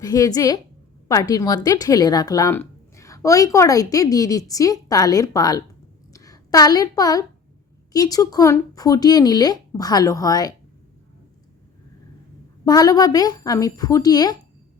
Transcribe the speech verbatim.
ভেজে বাটির মধ্যে ঢেলে রাখলাম। ওই কড়াইতে দিয়ে দিচ্ছি তালের পাল্প। তালের পাল্প কিছুক্ষণ ফুটিয়ে নিলে ভালো হয়। ভালোভাবে আমি ফুটিয়ে